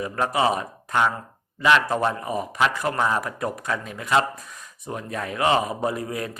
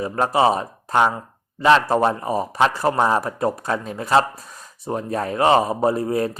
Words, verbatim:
แล้วก็ทางด้านตะวันออกพัดเข้ามาประจบกันเห็นไหมครับส่วนใหญ่ก็บริเวณ